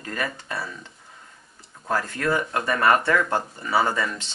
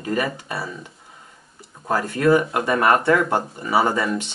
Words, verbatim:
do that, and quite a few of them out there, but none of them